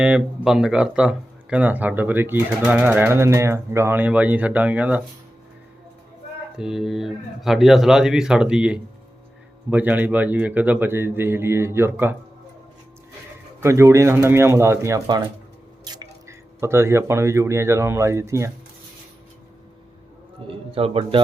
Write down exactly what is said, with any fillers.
ਬੰਦ ਕਰਤਾ, ਕਹਿੰਦਾ ਛੱਡ ਪਰੇ ਕੀ ਛੱਡਣਾ, ਕਹਿੰਦਾ ਰਹਿਣ ਦਿੰਦੇ ਆ, ਗਾਲੀਆਂ ਬਾਜ਼ੀਆਂ ਛੱਡਾਂਗੇ ਕਹਿੰਦਾ। ਅਤੇ ਸਾਡੀ ਤਾਂ ਸਲਾਹ ਸੀ ਵੀ ਛੱਡ ਦਈਏ, ਬੱਚਿਆਂ ਵਾਲੀ ਬਾਜੀ ਇੱਕ ਅੱਧਾ ਬੱਚੇ ਦੇਖ ਲਈਏ ਜੁਰਕਾ। ਕੋਈ ਜੋੜੀਆਂ ਨਵੀਆਂ ਮਿਲਾ ਦਿੱਤੀਆਂ ਆਪਾਂ ਨੇ, ਪਤਾ ਸੀ ਆਪਾਂ ਨੂੰ ਵੀ ਜੋੜੀਆਂ ਚੱਲ ਹੁਣ ਮਿਲਾ ਦਿੱਤੀਆਂ। ਅਤੇ ਚੱਲ ਵੱਡਾ